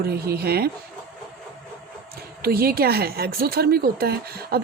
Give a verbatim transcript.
रही हैं तो ये क्या है, एक्सोथर्मिक होता है। अब